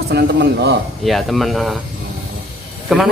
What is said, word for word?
Pesanan temen lo? Iya temen. Uh. Kemana?